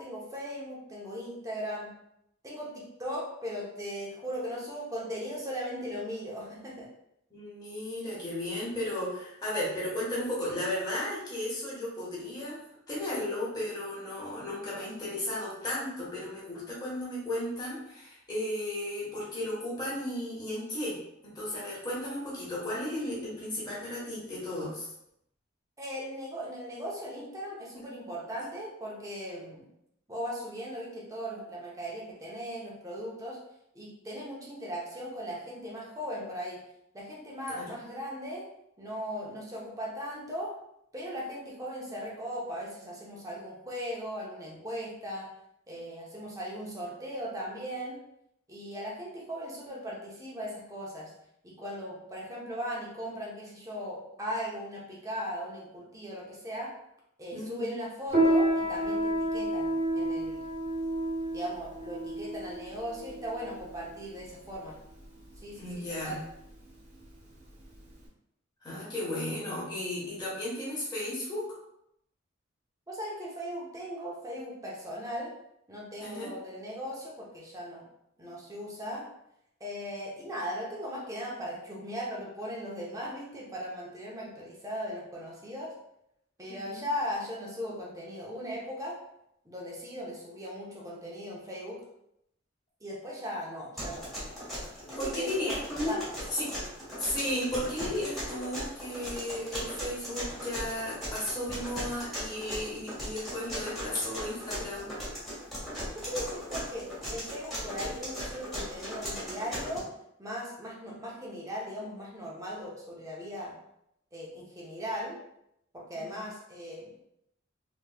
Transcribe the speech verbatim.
Tengo Facebook, tengo Instagram, tengo TikTok, pero te juro que no subo contenido, solamente lo miro. Mira, qué bien, pero a ver, pero cuéntame un poco. La verdad es que eso yo podría tenerlo, pero no, nunca me ha interesado tanto, pero me gusta cuando me cuentan eh, por qué lo ocupan y, y en qué. Entonces, a ver, cuéntame un poquito, ¿cuál es el, el principal para ti de todos? El, nego- el negocio en Instagram es súper importante porque vos vas subiendo, viste, toda la mercadería que tenés, los productos, y tenés mucha interacción con la gente más joven por ahí. La gente más, Claro. más grande no, no se ocupa tanto, pero la gente joven se recopa. A veces hacemos algún juego, alguna encuesta, eh, hacemos algún sorteo también. Y a la gente joven súper participa de esas cosas. Y cuando, por ejemplo, van y compran, qué sé yo, algo, una picada, un encurtido, lo que sea, eh, suben Ujú. una foto y también te etiquetan en el, digamos, lo etiquetan al negocio y está bueno compartir de esa forma. Sí, sí, sí, Ya. total. Ah, qué bueno. ¿Y, y también tienes Facebook? Vos sabés que Facebook tengo, Facebook personal, no Ajá. tengo del negocio porque ya no, no se usa. Eh, y nada, lo tengo más que nada para chusmear lo que ponen los demás, ¿viste? Para mantenerme actualizada de los conocidos. Pero Ujú. ya yo no subo contenido. Hubo una época donde sí, donde subía mucho contenido en Facebook y después ya no, ya no. ¿Por qué dirías tú? Tanto. Sí, sí, ¿por qué dirías tú que el Facebook ya pasó de moda y, y- y después lo desplazó Instagram? Yo creo que es porque en Facebook por ahí uno sube contenido diario, más, más, no- más general, digamos, más normal lo- sobre la vida eh, en general, porque además eh,